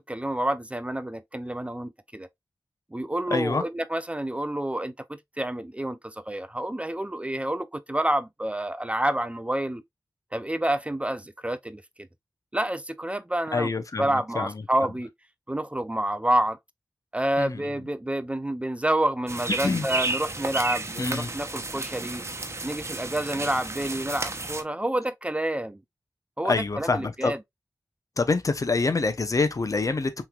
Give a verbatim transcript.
بيتكلموا مع بعض زي ما أنا بنتكلم أنا وأنت كده، ويقول له أيوه. ابنك مثلًا يقول له أنت كنت بتعمل إيه وأنت صغير؟ هاقول له هيقول له إيه؟ هيقول له كنت بالعب ألعاب على الموبايل، طب إيه بقى فين بقى الذكريات اللي في كده؟ لأ الذكريات بقى إن أنا أيوه كنت بالعب فاهمك، مع فاهمك، فاهمك. أصحابي، بنخرج مع بعض، آآ ب ب إمم. ب بن بنزوّغ من المدرسة، نروح نلعب، نروح إمم. ناكل كشري، نيجي في الأجازة نلعب بيلي، نلعب كورة، هو ده الكلام، هو ده أيوه الكلام اللي فاهمك. طب بجد. طب أنت في الأيام الأجازات والأيام اللي أنتم